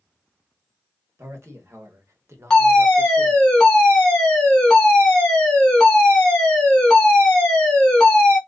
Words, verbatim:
Dorothea, however, did not interrupt her story.